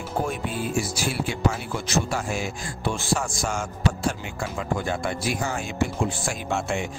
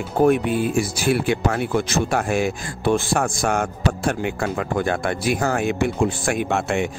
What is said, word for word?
कोई भी इस झील के पानी को छूता है तो साथ साथ पत्थर में कन्वर्ट हो जाता है। जी हाँ, ये बिल्कुल सही बात है।